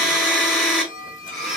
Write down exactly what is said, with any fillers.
(no speech)